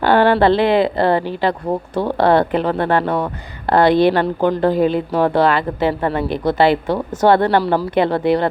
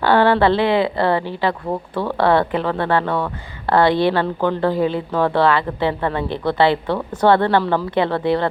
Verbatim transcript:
ನಂದು ಅಲ್ಲೇ ನೀಟಾಗಿ ಹೋಗ್ತು. ಕೆಲವೊಂದು ನಾನು ಏನು ಅಂದ್ಕೊಂಡು ಹೇಳಿದ್ನೋ ಅದು ಆಗುತ್ತೆ ಅಂತ ನನಗೆ ಗೊತ್ತಾಯಿತು. ಸೊ ಅದು ನಮ್ಮ ನಂಬಿಕೆ ಅಲ್ವಾ, ದೇವ್ರ